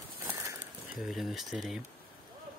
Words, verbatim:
Şöyle göstereyim.